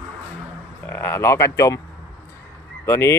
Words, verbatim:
ล้อกันจมตัวนี้